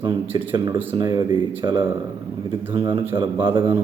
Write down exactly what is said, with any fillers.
చర్చలు నడుస్తున్నాయి. అది చాలా విరుద్ధంగాను చాలా బాధగాను